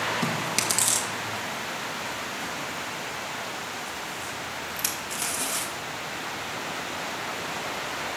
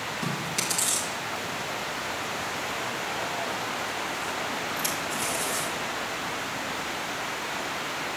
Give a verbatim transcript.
(no speech)